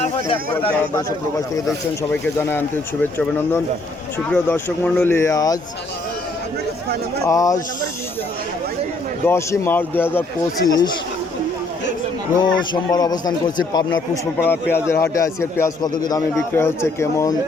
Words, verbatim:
দেশ প্রবাস থেকে দেখছেন সবাইকে জানাই আন্তরিক শুভেচ্ছা অভিনন্দন। সুপ্রিয় দর্শক মণ্ডলী, আজ আজ দশই মার্চ দুই হাজার পঁচিশ রোজ সোমবার অবস্থান করছি পাবনার পুষ্পপাড়ার পেঁয়াজের হাটে। আজকের পেঁয়াজ কত কি দামে বিক্রয় হচ্ছে, কেমন